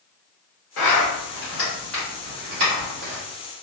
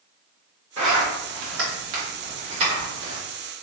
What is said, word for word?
(no speech)